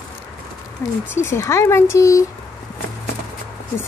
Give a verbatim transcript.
Runty, say hi, Runty. Just